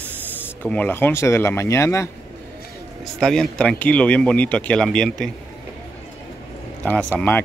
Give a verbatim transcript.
como las once de la mañana. Está bien tranquilo, bien bonito aquí el ambiente. Están las hamacas.